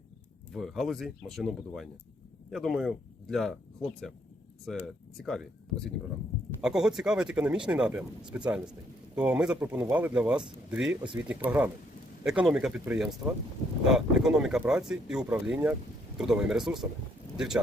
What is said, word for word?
в галузі машинобудування. Я думаю, для хлопця це цікаві освітні програми. А кого цікавить економічний напрям спеціальностей, то ми запропонували для вас дві освітні програми. Економіка підприємства та економіка праці і управління трудовими ресурсами. Дівчата.